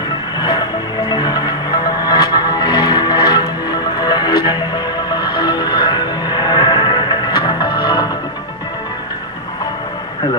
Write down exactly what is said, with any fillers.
Hello.